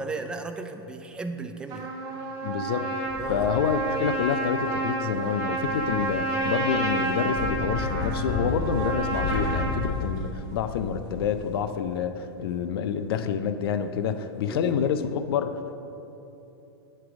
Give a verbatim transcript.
لا راجل كان بيحب الكيمياء. بالظبط. فهو المشكله كلها في طريقه التدريس زي ما قلنا، وفكره برضه ان المدرس ما بيطورش من نفسه، هو برضه المدرس معذور يعني. فكره ضعف المرتبات وضعف الدخل المادي يعني وكده بيخلي المدرس مجبر